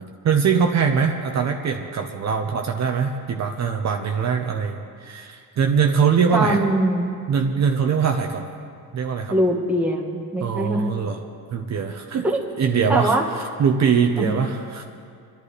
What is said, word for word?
เคอร์เรนซีเขาแพงไหมอัตราแลกเปลี่ยนกับของเราพอจำได้ไหมกี่บาทเออบาทหนึ่งแลกอะไรเงินเงินเขาเรียกว่าอะไรอะตอนเงินเงินเขาเรียกว่าอะไรก่อนเรียกว่าอะไรครับรูเปียไม่อ๋อใช่ค่ะ เหรอรูเปียอินเดีย แต่วะว่ารูปีอินเดียวะ